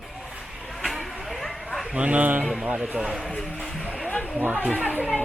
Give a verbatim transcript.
Mana? Belum ada tuh. Waduh.